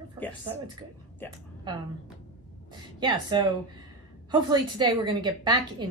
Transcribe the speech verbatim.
Yes, that was good. Yeah. Um, yeah, so hopefully today we're going to get back in